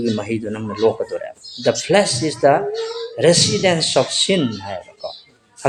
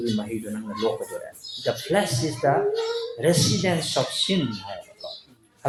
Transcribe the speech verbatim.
ꯃꯍꯩꯗꯨ ꯅꯪꯅ ꯂꯣꯛꯀꯗꯣꯔꯦ ꯗ flash is the residence of ꯁꯤꯟ ꯍꯥꯏꯌꯦꯕꯀꯣ